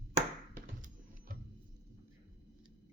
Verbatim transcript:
(no speech)